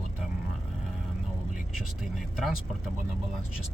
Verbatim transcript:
там на облік частини транспорту або на баланс частини.